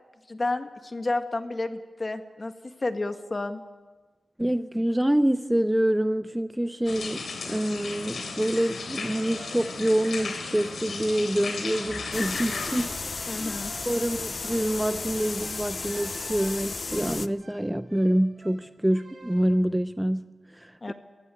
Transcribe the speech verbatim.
Cidden ikinci haftan bile bitti. Nasıl hissediyorsun? Ya güzel hissediyorum çünkü şey e, böyle hani çok yoğun ve stresli bir döngüye girdiğim Hı hı. sonra mutluyum. Vaktinde gidip vaktinde çıkıyorum. Ekstra mesai yapmıyorum. Çok şükür. Umarım bu değişmez. Evet.